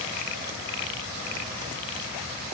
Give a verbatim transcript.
(no speech)